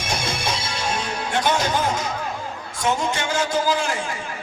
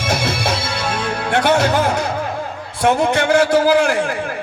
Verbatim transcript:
देखो देखो सब कैमरा तुम